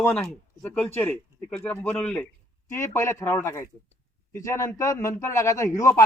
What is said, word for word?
One आहे त्याचं culture आहे, ते कल्चर आपण बनवलेलं आहे, ते पहिल्या थरावर टाकायचं. त्याच्यानंतर नंतर टाकायचा हिरवा